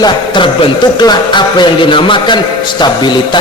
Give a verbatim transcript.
terbentuklah apa yang dinamakan stabilitas